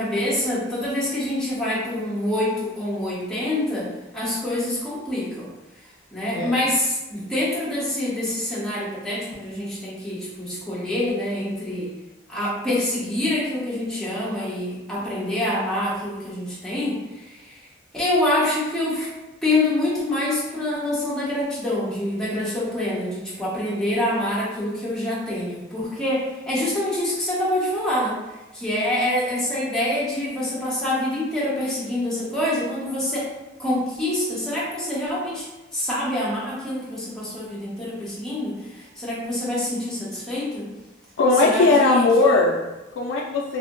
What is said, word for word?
Cabeça, toda vez que a gente vai para um oito ou um oitenta, as coisas complicam, né? É. Mas dentro desse, desse cenário hipotético, a gente tem que tipo, escolher, né, entre a perseguir aquilo que a gente ama e aprender a amar aquilo que a gente tem, eu acho que eu pendo muito mais para a noção da gratidão, de, da gratidão plena, de tipo, aprender a amar aquilo que eu já tenho, porque é justamente isso que você acabou de falar, que é essa ideia de você passar a vida inteira perseguindo essa coisa, quando você conquista, será que você realmente sabe amar aquilo que você passou a vida inteira perseguindo? Será que você vai se sentir satisfeito? Como será é que era amor? Como é que você